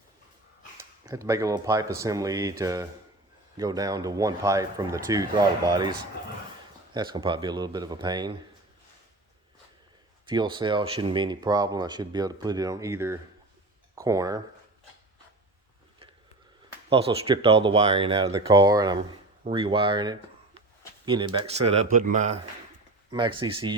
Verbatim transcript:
Had to make a little pipe assembly to go down to one pipe from the two throttle bodies. That's gonna probably be a little bit of a pain. Fuel cell shouldn't be any problem. I should be able to put it on either corner. Also stripped all the wiring out of the car, and I'm rewiring it, getting it back set up, putting my Max C C U